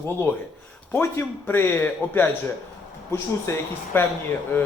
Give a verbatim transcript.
вологи. Потім, при, опять же, почнуться якісь певні...